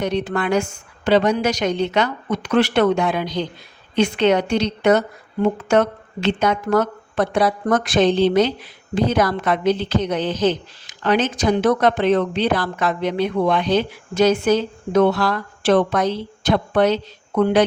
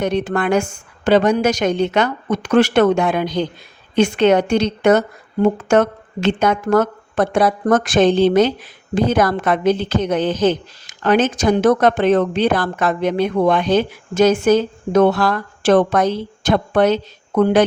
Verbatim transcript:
चरितमानस प्रबंध शैली का उत्कृष्ट उदाहरण है। इसके अतिरिक्त मुक्तक, गीतात्मक, पत्रात्मक शैली में भी राम काव्य लिखे गए हैं। अनेक छंदों का प्रयोग भी राम काव्य में हुआ है, जैसे दोहा, चौपाई, छप्पय, कुंडली